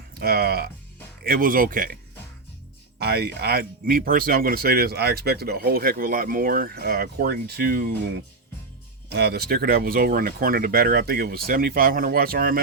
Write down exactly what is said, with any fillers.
uh, it was okay. I, I, me personally, I'm going to say this. I expected a whole heck of a lot more. Uh, according to uh, the sticker that was over in the corner of the battery, I think it was seventy-five hundred watts R M S.